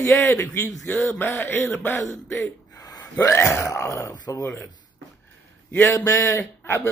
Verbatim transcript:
Yeah, the creep's good, man. Anybody day. Yeah, man. I've been